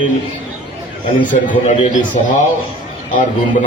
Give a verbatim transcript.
Aning Sen Khona Dedi Sahau Argun